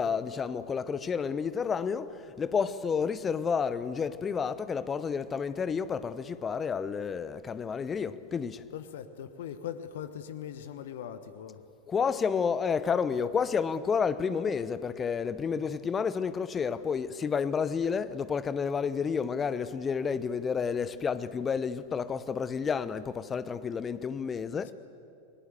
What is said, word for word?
diciamo con la crociera nel Mediterraneo, le posso riservare un jet privato che la porta direttamente a Rio per partecipare al Carnevale di Rio. Che dice? Perfetto. Poi quanti, quanti mesi siamo arrivati qua? Qua siamo, eh, caro mio, qua siamo ancora al primo mese, perché le prime due settimane sono in crociera, poi si va in Brasile, dopo il Carnevale di Rio magari le suggerirei di vedere le spiagge più belle di tutta la costa brasiliana e poi passare tranquillamente un mese.